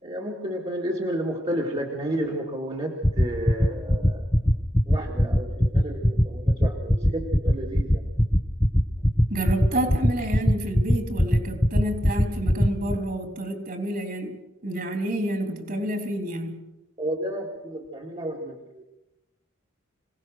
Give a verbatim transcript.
هي ممكن يكون الاسم اللي مختلف، لكن هي المكونات واحدة أو في الغالب المكونات واحدة، بس هي بتبقى لذيذة. جربتها تعملها يعني في البيت ولا كنت أنت قاعد في مكان بره واضطريت تعملها؟ يعني يعني إيه يعني كنت بتعملها فين يعني؟ هو دايما كنا بنعملها واحنا